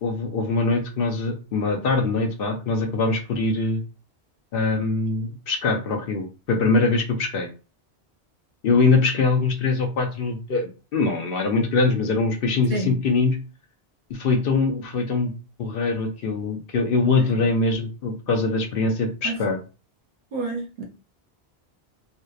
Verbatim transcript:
houve, houve uma noite que nós, uma tarde, noite, vá, que nós acabámos por ir ahm, pescar para o rio. Foi a primeira vez que eu pesquei. Eu ainda pesquei alguns três ou quatro, eh, não, não eram muito grandes, mas eram uns peixinhos assim Sim. pequeninos. E foi tão, foi tão porreiro aquilo, que eu, eu adorei mesmo por, por causa da experiência de Mas pescar. foi.